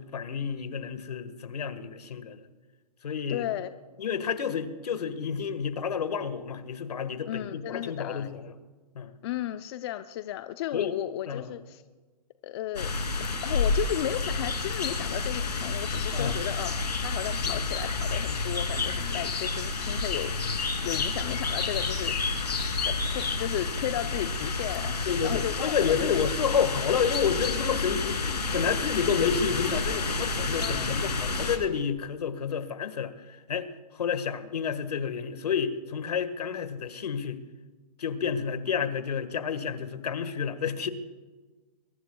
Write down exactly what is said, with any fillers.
反映一个人是什么样的一个性格的。所以，因为他就是就是已经你达到了忘我嘛，你是把你的本质完全暴露出来了。嗯嗯，是这样是这样，就我我我就是。呃，我就是没有想，还真的没想到这一层，我只是说觉得，哦，他好像跑起来跑得很多，感觉很带，对身心会有有影响，没想到这个就是，就是推到自己极限，然后就这个也是我事后好了，因为我觉得这么神奇，本来自己都没去影响，这个怎么怎么怎么怎么好，在这里咳嗽咳嗽烦死了，哎，后来想应该是这个原因，所以从开刚开始的兴趣就变成了第二个，就加一项就是刚需了，这题。